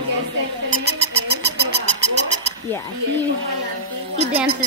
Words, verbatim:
Yeah, he he dances.